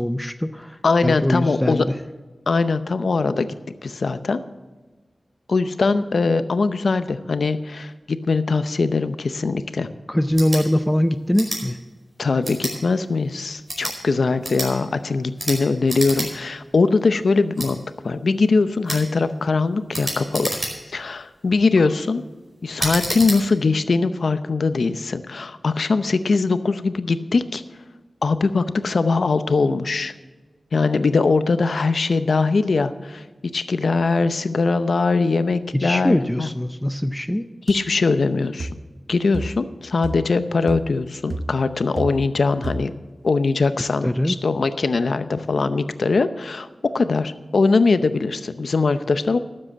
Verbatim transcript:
olmuştu. Aynen Belki o tam o, o da yüzden de. aynen tam o arada gittik biz zaten. O yüzden e, ama güzeldi. Hani gitmeni tavsiye ederim kesinlikle. Kazinolarda falan gittiniz mi? Tabii gitmez miyiz? Çok güzeldi ya. Atin gitmeni öneriyorum. Orada da şöyle bir mantık var. Bir giriyorsun her taraf karanlık ya kapalı. Bir giriyorsun saatin nasıl geçtiğinin farkında değilsin. Akşam sekiz dokuz gibi gittik. Abi baktık sabah altı olmuş. Yani bir de orada da her şey dahil ya. İçkiler, sigaralar, Geçiş mi yemekler. ödüyorsunuz? Nasıl bir şey? Hiçbir şey ödemiyorsun. Giriyorsun, sadece para ödüyorsun. Kartına oynayacağın hani oynayacaksan Miktarı. işte o makinelerde falan miktarı o kadar. Oynamayabilirsin. Bizim arkadaşlar o